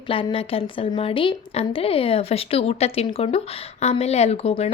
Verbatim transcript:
ಪ್ಲ್ಯಾನ್ನ cancel ಮಾಡಿ ಅಂದರೆ first ಊಟ ತಿಂದ್ಕೊಂಡು ಆಮೇಲೆ ಅಲ್ಲಿಗೆ ಹೋಗೋಣ